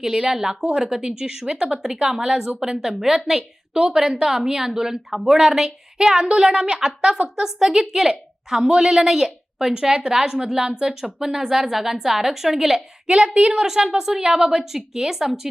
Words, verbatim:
केलेल्या लाखो हरकतींची श्वेतपत्रिका आम्हाला जोपर्यंत मिळत नाही तोपर्यंत आम्ही आंदोलन थांबवणार नाही। हे आंदोलन आम्ही आता फक्त स्थगित केले, थांबवलेलं नाहीये। पंचायत राज मधलं आमचं छप्पन्न हजार जागांचं आरक्षण गेलंय। गेल्या तीन वर्षांपासून याबाबतची केस आमची